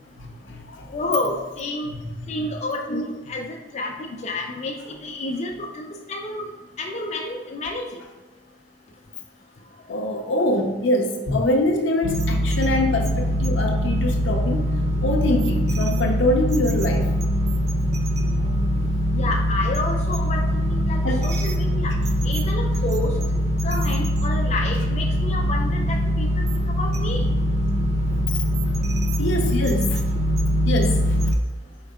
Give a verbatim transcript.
Oh, seeing, seeing overthinking as a traffic jam makes it easier to understand and and manage, manage it. Uh, oh, yes. Awareness limits action and perspective are key to stopping overthinking from controlling your life. Yeah, I also overthinking like a social media. Even a post, comment, or a like makes me wonder that people think about me. Yes, yes, yes.